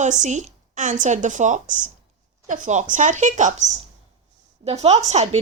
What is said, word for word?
"Percy," answered the fox, "the fox had hiccups. The fox had been